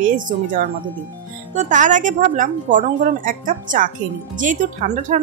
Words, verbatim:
বেশ জমে যাওয়ার মতো দিন। তো তার আগে ভাবলাম গরম গরম এক কাপ চা খেয়ে নিই, যেহেতু ঠান্ডা ঠান্ডা